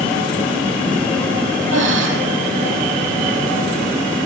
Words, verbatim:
(no speech)